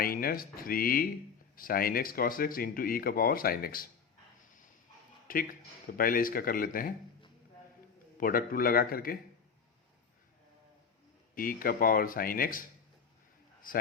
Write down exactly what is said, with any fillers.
Minus three sine x cos x into ई का power sine x. ठीक, तो पहले इसका कर लेते हैं प्रोडक्ट रूल लगा करके, ई का पावर साइन एक्स